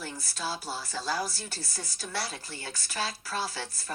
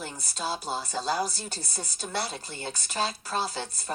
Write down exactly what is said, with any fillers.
Stop loss allows you to systematically extract profits from